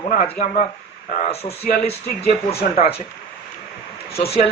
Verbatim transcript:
আজকে আমরা সোশিয়ালিস্টিক যে পোর্শনটা আছে সোশিয়াল